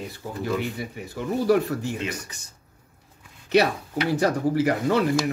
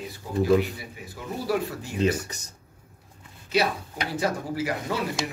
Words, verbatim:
tedesco, di origine tedesco, Rudolf Dirks, che ha cominciato a pubblicare non nel